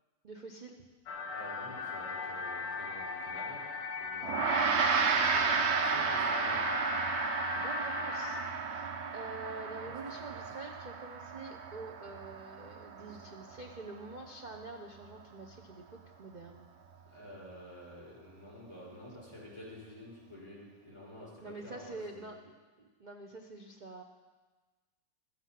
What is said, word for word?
De fossiles? Heu, non, ça va être, heu, que que navale et tu vois, les États-Unis? Bonne réponse. Heu, la révolution industrielle qui a commencé au, heu, dix-huitième siècle est le moment charnière des changements climatiques à l'époque moderne. Heu, non, bah, non, parce qu'il y avait déjà des usines qui polluaient énormément à cette Non mais ça époque-là, c'est c'est non non mais ça c'est juste la